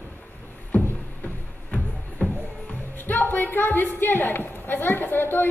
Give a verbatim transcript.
Что прикажешь сделать? А Зайка золотой